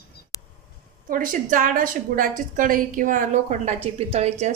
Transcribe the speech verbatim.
थोडीशी जाड अशी गुळाचीच कढई किंवा लोखंडाची पितळेची